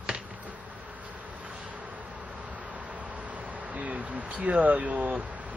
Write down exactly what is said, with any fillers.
예, 지금 기아 요